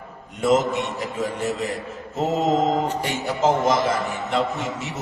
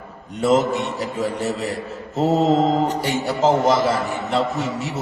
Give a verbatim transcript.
လောကီအတွက်လည်းပဲဟိုးအိမ်အပေါက်ဝါကနေနောက်ဖွင့်မိ